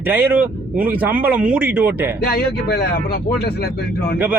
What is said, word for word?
driver உனக்கு சம்பளம் மூடிக்கிட்டு ஓட்டு அயோக்கிய பையல அப்புறம் போலீஸ் ஸ்டேஷன்ல